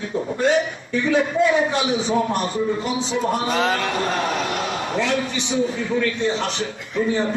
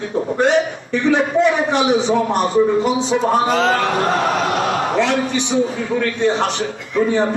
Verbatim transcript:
হবে এগুলো পরকালে জমা করে কোন সুবহানাল্লাহ। আর কিছু বিপরীতে হাসে দুনিয়া